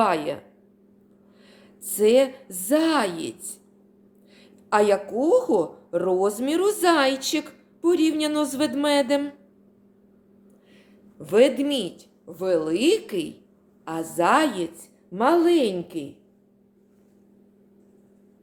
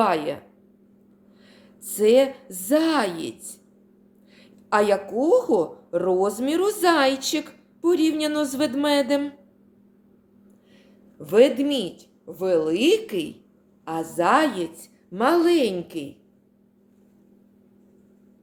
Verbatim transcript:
Це заєць. А якого розміру зайчик порівняно з ведмедем? Ведмідь великий, а заєць маленький.